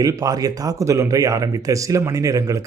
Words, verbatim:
பாரிய தாக்குதல் ஒன்றை ஆரம்பித்த சில மணி நேரங்களுக்கு